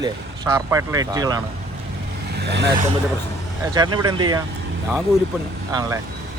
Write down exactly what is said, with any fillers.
ഷാർപ്പായിട്ടുള്ള എഡ്ജുകളാണ്. അങ്ങനെ ഏറ്റവും വലിയ പ്രശ്നം. ചേട്ടൻ ഇവിടെ എന്ത് ചെയ്യാം? ഞാൻ കൂലിപ്പണി ആണല്ലേ.